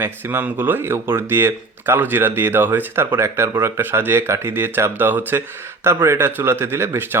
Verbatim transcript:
ম্যাক্সিমামগুলোই উপর দিয়ে কালো জিরা দিয়ে দেওয়া হয়েছে। তারপর একটার পর একটা সাজিয়ে কাঠি দিয়ে চাপ দেওয়া হচ্ছে। তারপর এটা চুলাতে দিলে বেশ